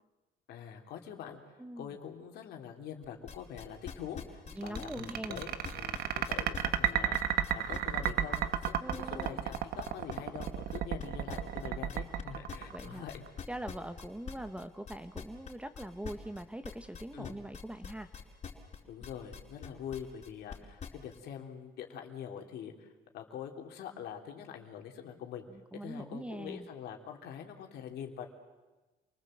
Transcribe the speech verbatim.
À, có chứ bạn. Cô Ừm. ấy cũng rất là ngạc nhiên và cũng có vẻ là thích thú. Nhiều lắm Và luôn mình ha. thấy như vậy thì chắc hẳn là là tốt cho gia đình không? Suốt suốt Ừm. ngày chả TikTok có gì hay đâu, cứ nghe đi nghe lại nghe nhạc ấy. Vậy Kiểu là vậy. chắc chắn là vợ cũng a, vợ của bạn cũng rất là vui khi mà thấy được cái sự tiến bộ như Ừm. vậy của bạn ha. Đúng rồi, rất là vui bởi vì, à, cái việc xem điện thoại nhiều ấy thì, ờ, cô ấy cũng sợ là thứ nhất là ảnh hưởng đến sức khỏe của mình, Ừm, cái cũng thứ ảnh hai hưởng cô ấy cũng nghĩ nha. rằng là con cái nó có thể là nhìn vào